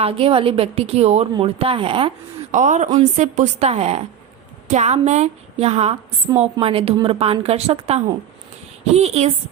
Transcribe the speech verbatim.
आगे वाले व्यक्ति की ओर मुड़ता है और उनसे पूछता है, क्या मैं यहाँ स्मोक माने धूम्रपान कर सकता हूँ? He is